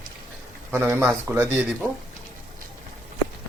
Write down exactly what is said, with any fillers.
এখন আমি মাছগুলা দিয়ে দিব।